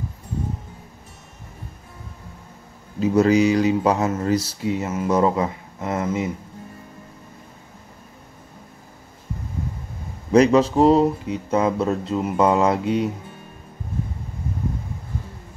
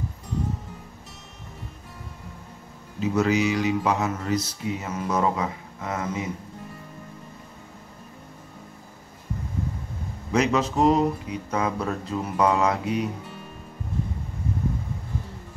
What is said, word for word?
diberi limpahan rizki yang barokah. Amin. Baik bosku, kita berjumpa lagi